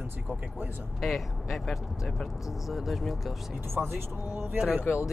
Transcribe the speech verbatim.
e qualquer coisa? É, é perto, é perto de dois mil quilos, sim. E tu fazes isto diariamente? Tranquilo.